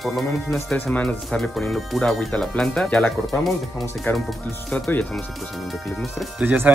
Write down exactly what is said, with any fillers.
por lo menos unas tres semanas de estarle poniendo pura agüita a la planta. Ya la cortamos, dejamos secar un poquito el sustrato y hacemos el procedimiento que les mostré. Entonces ya saben,